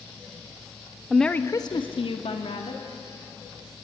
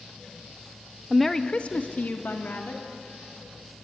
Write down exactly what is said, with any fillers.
A Merry Christmas to you, Bun Rabbit.